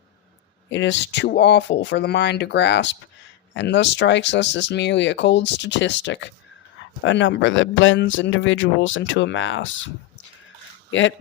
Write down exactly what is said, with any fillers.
It is too awful for the mind to grasp, and thus strikes us as merely a cold statistic, a number that blends individuals into a mass. Yet